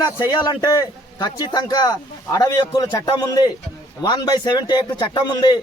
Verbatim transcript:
చేయాలంటే ఖచ్చితంగా అడవి హక్కుల చట్టం ఉంది, వన్ బై సెవెంటీ ఎయిట్ చట్టం ఉంది.